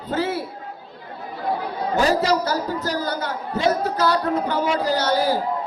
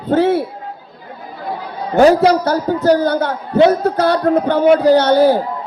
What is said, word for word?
Free వైద్యం కల్పించే విధంగా హెల్త్ కార్డును ప్రమోట్ చేయాలి.